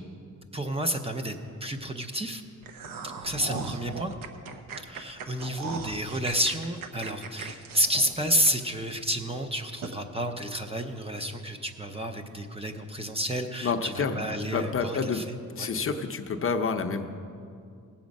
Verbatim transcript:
Pour moi, ça permet d'être plus productif. Donc ça, c'est un premier point. Au niveau des relations, alors, ce qui se passe, c'est que effectivement, tu ne retrouveras pas en télétravail une relation que tu peux avoir avec des collègues en présentiel. Non, en Tu tout ne cas, peux pas aller pas, euh, pas- boire un pas de. café. Ouais. C'est sûr que tu peux pas avoir la même